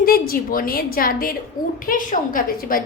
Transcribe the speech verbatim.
জীবনে যাদের উঠের সংখ্যা বেশি বা